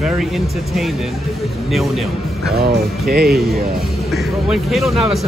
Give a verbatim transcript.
Very entertaining, nil nil. Okay. But when Kato Navas